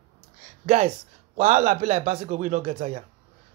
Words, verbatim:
Guys, wahala be like bicycle we no get tire.